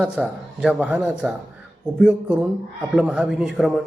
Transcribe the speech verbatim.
ज्या वाहनाचा उपयोग करून आपलं महाभिनिष्क्रमण